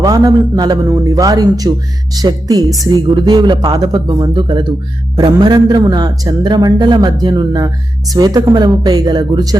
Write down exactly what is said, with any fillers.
భావనలమును నివారించు శక్తి శ్రీ గురుదేవుల పాదపద్మమందు కలదు. బ్రహ్మరంధ్రమున చంద్రమండల మధ్యనున్న శ్వేతకమలముపై గల గురుచరణ